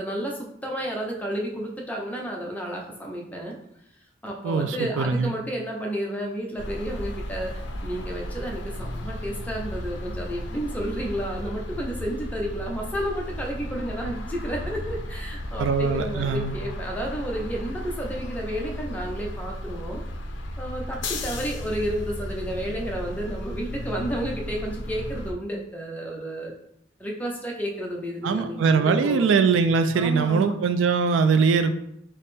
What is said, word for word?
நல்லா சுத்தமா யாராவது கழுவி குடுத்துட்டாங்கன்னா, நான் அத வந்து அழகா சமைப்பேன். அப்போ ஓ! வந்து அதுக்கு சூப்பருங்க. மட்டும் என்ன பண்ணிருவேன், வீட்ல பெரியவங்க கிட்ட, "நீங்க வச்சது அன்னைக்கு செம்ம டேஸ்ட்டா இருந்தது. கொஞ்சம் அது எப்படின்னு சொல்றீங்களா? அத மட்டும் கொஞ்சம் செஞ்சு தரீங்களா? மசாலா மட்டும் கலக்கி குடுங்க, நான் வச்சுக்கிறேன்." பரவால்ல. அப்படிங்கிற மாதிரி ஆ. கேட்பேன். அதாவது ஒரு எண்பது சதவீத வேலைகள் நாங்களே பார்த்துருவோம். அ தப்பி தவறி ஒரு இருபது சதவீத வேலைகள வந்து நம்ம வீட்டுக்கு வந்தவங்க கிட்டயே கொஞ்சம் கேட்கறது உண்டு. அ ஒரு ரிக்வெஸ்ட்டா கேட்கறது உண்டு. "இது ஆமா. நீங்க வேற கொஞ்சம் வழி இல்ல இல்லைங்களா? சரி ஆமா, ஆமா. நம்மளும் கொஞ்சம் அதிலேயே இருக்